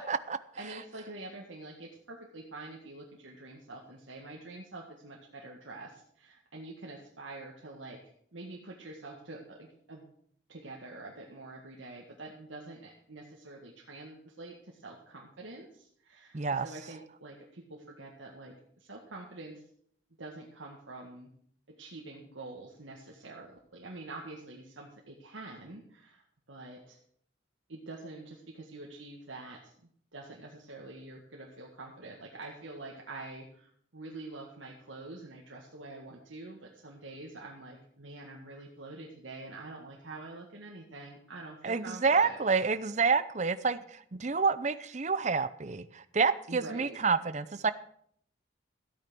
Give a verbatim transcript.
And it's like the other thing, like, it's perfectly fine if you look at your dream self and say, "My dream self is much better dressed," and you can aspire to, like, maybe put yourself to like, uh, together a bit more every day, but that doesn't ne necessarily translate to self-confidence. So I Yes. think, like, people forget that, like, self-confidence doesn't come from achieving goals necessarily. I mean, obviously, something it can, but it doesn't just because you achieve that doesn't necessarily you're gonna feel confident. Like, I feel like I really love my clothes and I dress the way I want to, but some days I'm like, "Man, I'm really bloated today and I don't like how I look in anything. I don't feel confident." Exactly, exactly. It's like, do what makes you happy. That gives me Right. confidence. It's like